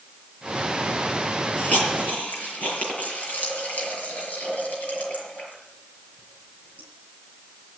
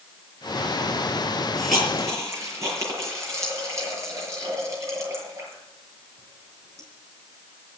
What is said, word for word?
(no speech)